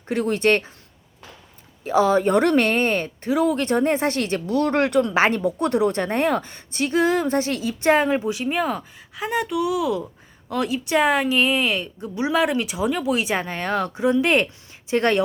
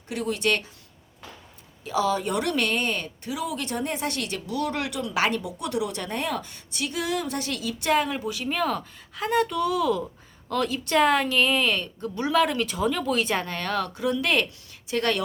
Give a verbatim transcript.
그리고 이제 어, 여름에 들어오기 전에 사실 이제 물을 좀 많이 먹고 들어오잖아요. 지금 사실 입장을 보시면 하나도 어, 입장에 그 물마름이 전혀 보이지 않아요. 그런데 제가